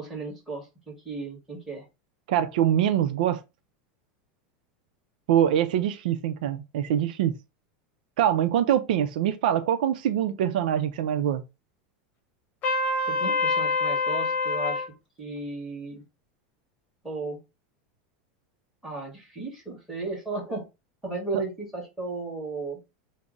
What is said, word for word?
você menos gosta? Quem que, quem que é? Cara, que eu menos gosto? Pô, esse é difícil, hein, cara? Esse é difícil. Calma, enquanto eu penso, me fala, qual que é o segundo personagem que você mais gosta? O segundo personagem que eu mais gosto, eu acho que... Oh. Ah, difícil? Você só, só vai perguntar difícil, eu acho que é o...